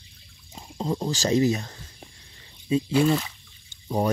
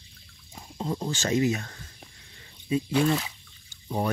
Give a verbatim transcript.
Ôi, ôi sảy bây giờ. Dưới nó rồi.